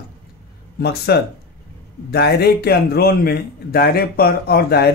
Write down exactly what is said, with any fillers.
मकसद दायरे के अंदरून में दायरे पर और दायरे